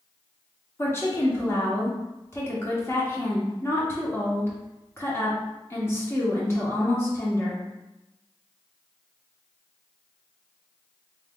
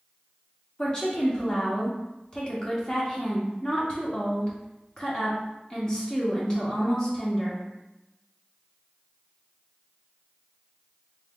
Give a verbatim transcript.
For chicken pilau, take a good fat hen, not too old, cut up, and stew until almost tender.